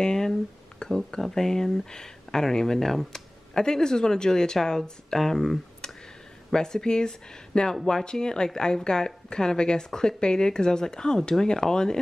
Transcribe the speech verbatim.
Van, Coca Van, I don't even know. I think this was one of Julia Child's um, recipes. Now watching it, like I got kind of, I guess, clickbaited because I was like, oh, doing it all in